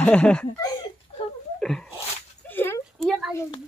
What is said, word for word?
Iya kagak.